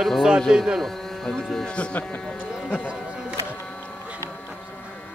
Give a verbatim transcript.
Yarım saate iner o. Hadi görüşürüz.